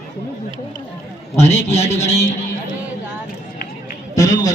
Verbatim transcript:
अनेक या ठिकाणी तरुण